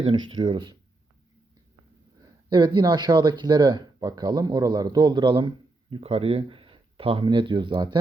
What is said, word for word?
dönüştürüyoruz. Evet, yine aşağıdakilere bakalım. Oraları dolduralım. Yukarıyı tahmin ediyoruz zaten.